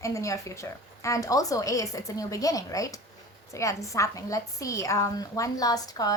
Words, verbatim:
in the near future. And also Ace, it's a new beginning, right? So yeah, this is happening. Let's see. Um, one last card.